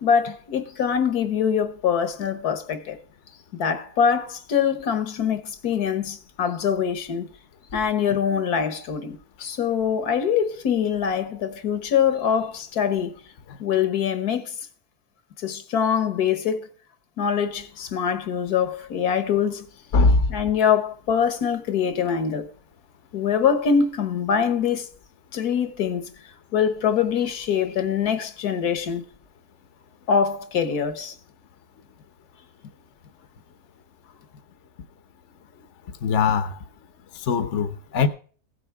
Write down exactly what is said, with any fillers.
but it can't give you your personal perspective. That part still comes from experience, observation, and your own life story. So I really feel like the future of study will be a mix. It's a strong basic knowledge, smart use of A I tools, and your personal creative angle. Whoever can combine these three things will probably shape the next generation of careers. Yeah, so true. And